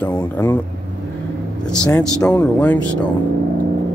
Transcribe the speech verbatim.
Stone. I don't know. Is it sandstone or limestone?